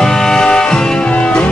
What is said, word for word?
(no speech)